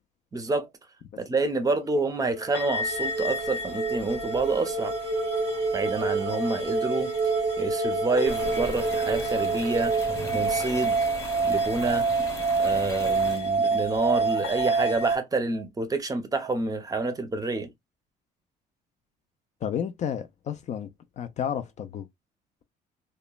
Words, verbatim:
بالظبط. فتلاقي ان برضه هم هيتخانقوا على السلطة اكتر، فممكن يموتوا بعض اسرع، بعيدا عن ان هم قدروا يسرفايف بره في الحياة الخارجية، من صيد لبنى آم، لنار لأي حاجة بقى، حتى للبروتكشن بتاعهم من الحيوانات البرية. طب انت اصلا تعرف تجربة